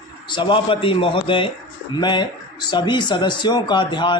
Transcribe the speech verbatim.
सभापति महोदय, मैं सभी सदस्यों का ध्यान